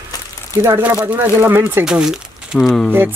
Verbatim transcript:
இது அடுத்தல பாத்தீங்கன்னா இதெல்லாம் மென்ஸ் ஐட்டம் இது